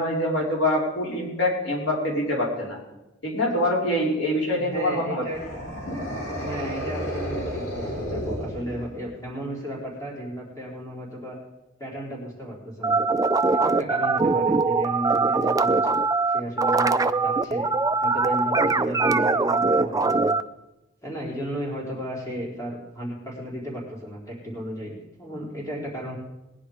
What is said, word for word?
হয় যে হয়তোবা ফুল ইমপ্যাক্ট এমবাপ্পে দিতে পারছে না। ঠিক না? তোমারও কি এই, এই বিষয় নিয়ে হ্যাঁ তোমার মতামত এটা কি? হ্যাঁ এটা আসলে আমি একমত। দেখো আসলে এ- এমন হচ্ছে ব্যাপারটা যে এমবাপ্পে এখনো হয়তো বা প্যাটার্নটা বুঝতে পারতেছে না। এটা একটা কারণ হতে পারে যে রিয়াল মাদ্রিদের যে কোচ সে আসলে যেভাবে চাচ্ছে হয়তো বা এমবাপ্পে সেভাবে বাস্তবায়ন করতে পারতেছে না, তাই না? এই জন্যই হয়তো বা সে তার হান্ড্রেড পার্সেন্ট দিতে পারতেছে না ট্যাকটিক অনুযায়ী। এখন এটা একটা কারণ।